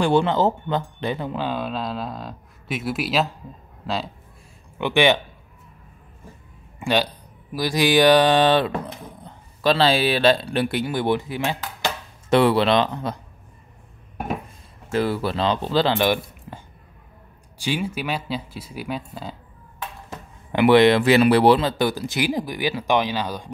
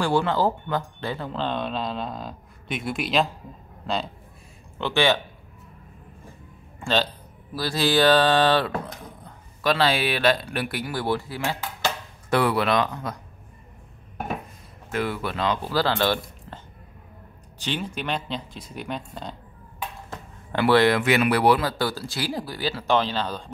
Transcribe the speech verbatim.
mười bốn mã ốp. Vâng, đấy cũng là là, là tùy quý vị nhá. Đấy. Ok ạ. Đấy, người thì uh, con này đấy, đường kính mười bốn xăng ti mét. Từ của nó, vâng. Từ của nó cũng rất là lớn. Này. chín xăng ti mét nha, chín xăng ti mét. Đấy. mười viên là mười bốn mà từ tận chín là quý vị biết là to như nào rồi.